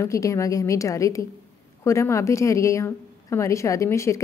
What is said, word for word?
की गहमा गहमी जारी थी। खुर्रम आप भी ठहरिए यहाँ, हमारी शादी में शिरकत